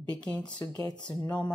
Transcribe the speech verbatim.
begin to get to normal